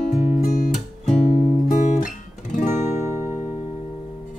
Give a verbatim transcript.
(no speech)